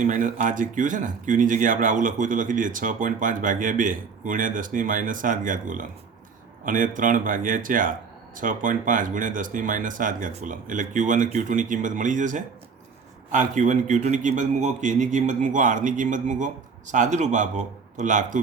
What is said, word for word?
Minus આ જે ક્યુ છે ને ક્યુની જગ્યાએ આપણે આવું લખવું હોય તો લખી દઈએ છ પોઈન્ટ પાંચ ભાગ્યા બે ગુણ્યા દસની માઇનસ સાત ઘાત કુલમ અને ત્રણ ભાગ્યા ચાર છ પોઈન્ટ પાંચ ગુણ્યા દસની માઇનસ સાત ઘાત કુલમ એટલે ક્યુ વન ક્યુ ટુની કિંમત મળી જશે. આ ક્યુ વન ક્યુ ટુની કિંમત મૂકો, કેની કિંમત મૂકો, આરની કિંમત મૂકો, સાદુરૂપ આપો તો લાગતું